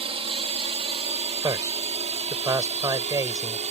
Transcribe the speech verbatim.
First, the past five days in